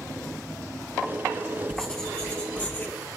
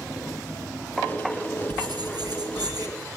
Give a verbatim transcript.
(no speech)